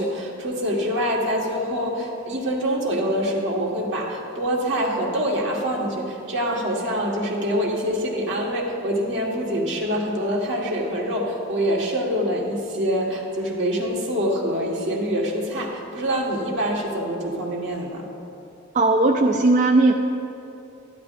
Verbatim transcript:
除此之外，在最后一分钟左右的时候，我会把菠菜和豆芽放进去，这样好像就是给我一些心理安慰。我今天不仅吃了很多的碳水和肉，我也摄入了一些就是维生素和一些绿叶蔬菜。不知道你一般是怎么煮方便面的呢？哦，我煮辛拉面。